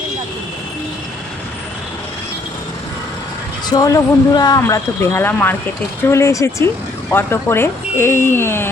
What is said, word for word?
চলো বন্ধুরা, আমরা তো বেহালা মার্কেটে চলে এসেছি অটো করে। এই